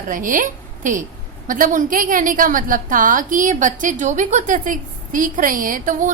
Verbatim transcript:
रहे थे। मतलब उनके कहने का मतलब था कि ये बच्चे जो भी कुछ ऐसे सीख रहे हैं तो वो